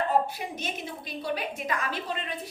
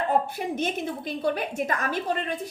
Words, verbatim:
option দিয়ে কিন্তু booking করবে, যেটা আমি পরে রয়েছে